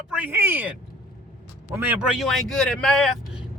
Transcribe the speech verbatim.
comprehend. Well, man, bro, you ain't good at math.